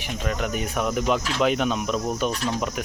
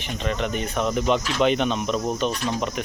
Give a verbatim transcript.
Generator ਦੇ ਸਕਦੇ। ਬਾਕੀ ਬਾਈ ਦਾ ਨੰਬਰ ਬੋਲਤਾ, ਉਸ ਨੰਬਰ ਤੇ